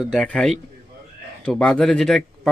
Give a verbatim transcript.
দেখাই। তো বাজারে যেটা